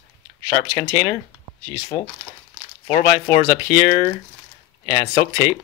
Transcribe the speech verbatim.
Sharps container, it's useful. four by fours up here, and silk tape.